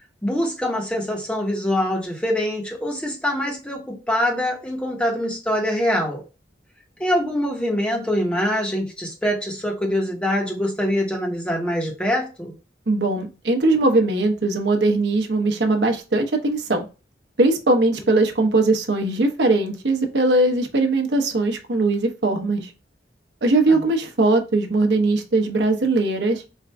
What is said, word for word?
Busca uma sensação visual diferente ou se está mais preocupada em contar uma história real? Tem algum movimento ou imagem que desperte sua curiosidade e gostaria de analisar mais de perto? Bom, entre os movimentos, o modernismo me chama bastante atenção, principalmente pelas composições diferentes e pelas experimentações com luz e formas. Eu já vi algumas fotos modernistas brasileiras